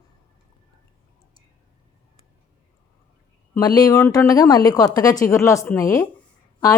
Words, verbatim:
మళ్ళీ ఇవి ఉంటుండగా మళ్ళీ కొత్తగా చిగుర్లు వస్తున్నాయి. ఆ